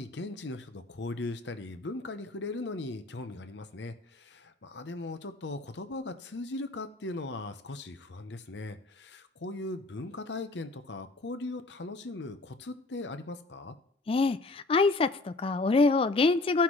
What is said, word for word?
現地の人と交流したり、文化に触れるのに興味がありますね。まあでもちょっと言葉が通じるかっていうのは少し不安ですね。こういう文化体験とか交流を楽しむコツってありますか？ええ、挨拶とかお礼を現地語